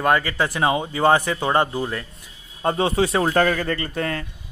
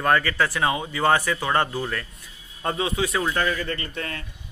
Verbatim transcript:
दीवार के टच ना हो, दीवार से थोड़ा दूर है। अब दोस्तों इसे उल्टा करके देख लेते हैं।